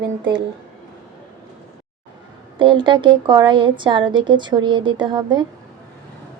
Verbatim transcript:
তেল তেলটাকে কড়াইয়ে চারদিকে ছড়িয়ে দিতে হবে।